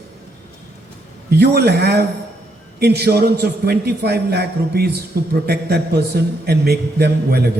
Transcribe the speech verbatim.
You will have insurance of twenty-five lakh rupees to protect that person and make them well again.